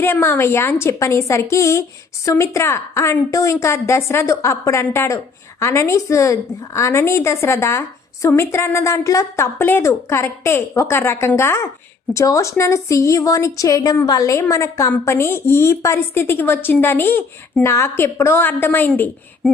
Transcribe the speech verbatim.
మీరే మామయ్య అని చెప్పనేసరికి సుమిత్ర అంటూ ఇంకా దశరథ్ అప్పుడు అంటాడు, అనని అనని దశరథ, సుమిత్ర అన్న దాంట్లో తప్పులేదు, కరెక్టే. ఒక రకంగా జోష్నను సీఈఓని చేయడం వల్లే మన కంపెనీ ఈ పరిస్థితికి వచ్చిందని నాకెప్పుడో అర్థమైంది.